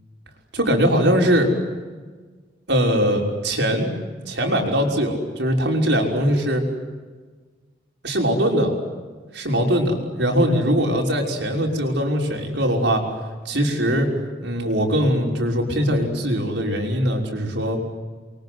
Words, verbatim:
就感觉好像是呃钱钱买不到自由，就是他们这两个东西是是矛盾的，是矛盾的。然后你如果要在钱和自由当中选一个的话，其实嗯，我更就是说偏向于自由的原因呢，就是说。